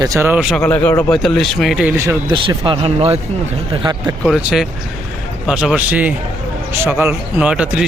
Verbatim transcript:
এছাড়াও সকাল এগারোটা পঁয়তাল্লিশ মিনিটে ইলিশের উদ্দেশ্যে ফারহান নয় ঘাট ত্যাগ করেছে। পাশাপাশি সকাল নয়টা ত্রিশ